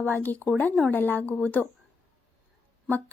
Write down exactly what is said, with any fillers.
ವಾಗಿ ಕೂಡ ನೋಡಲಾಗುವುದು.